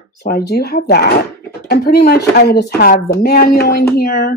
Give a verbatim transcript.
So I do have that. And pretty much I just have the manual in here.